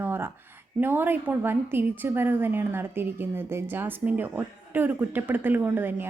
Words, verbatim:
നോറ. നോറ ഇപ്പോൾ വൻ തിരിച്ചുവരവ് തന്നെയാണ് നടത്തിയിരിക്കുന്നത്. ജാസ്മിൻ്റെ ഒറ്റ ഒരു കുറ്റപ്പെടുത്തൽ കൊണ്ട് തന്നെയാണ്